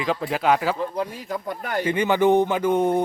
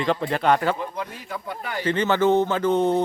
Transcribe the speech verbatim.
ครับบรรยากาศนะครับวันนี้สัมผัสได้ทีนี้มาดูมาดู